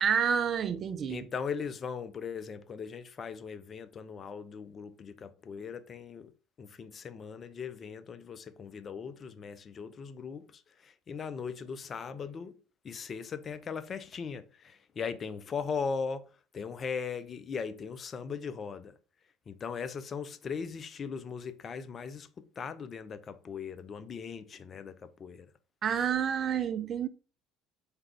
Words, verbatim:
Ah, entendi. Então eles vão, por exemplo, quando a gente faz um evento anual do grupo de capoeira, tem um fim de semana de evento onde você convida outros mestres de outros grupos e na noite do sábado e sexta tem aquela festinha. E aí tem um forró, tem um reggae e aí tem o samba de roda. Então esses são os três estilos musicais mais escutados dentro da capoeira, do ambiente, né, da capoeira. Ah, entendi.